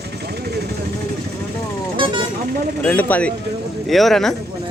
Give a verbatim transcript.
రెండు పది ఎవరన్నా